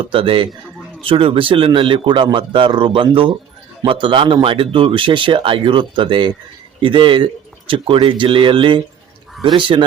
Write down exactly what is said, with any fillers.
ಸುಡು ಬಿಸಿಲಿನಲ್ಲಿ ಕೂಡ ಮತದಾರರು ಬಂದು ಮತದಾನ ಮಾಡಿದ್ದು ವಿಶೇಷ ಆಗಿರುತ್ತದೆ. ಇದೇ ಚಿಕ್ಕೋಡಿ ಜಿಲ್ಲೆಯಲ್ಲಿ ಬಿರುಸಿನ